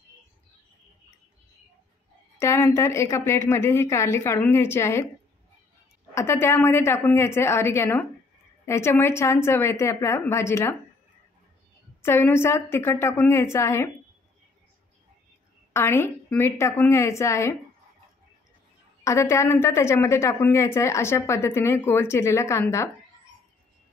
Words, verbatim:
त्यानंतर एका प्लेटमध्ये ही कारली काढून घ्यायची आहेत। आता त्यामध्ये टाकून घ्यायचे ऑरिगॅनो, याच्यामुळे छान चव येते आपल्या भाजीला। चवीनुसार तिखट टाकून घ्यायचं आहे आणि मीठ टाकून घ्यायचं आहे। आता त्यानंतर त्याच्यामध्ये टाकून घ्यायचं आहे अशा पद्धतीने गोल चिरलेला कांदा।